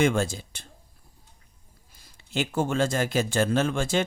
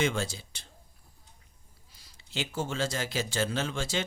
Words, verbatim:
Budget. एक को बोला जाए क्या जनरल बजट